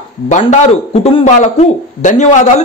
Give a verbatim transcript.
బండారు కుటుంబాలకు ధన్యవాదాలు